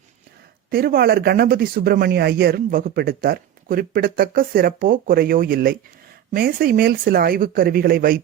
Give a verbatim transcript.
திருவாளர் கணபதி சுப்பிரமணிய ஐயர் வகுப்பெடுத்தார். குறிப்பிடத்தக்க சிறப்போ குறையோ இல்லை. மேசை மேல் சில ஆய்வுக் கருவிகளை வைத்து